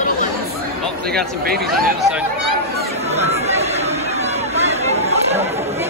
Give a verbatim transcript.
Oh, they got some babies on the other side.